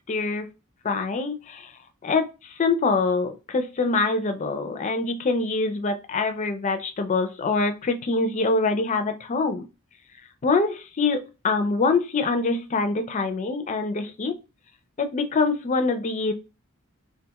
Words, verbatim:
stir fry. It's simple, customizable, and you can use whatever vegetables or proteins you already have at home. Once you um once you understand the timing and the heat, it becomes one of the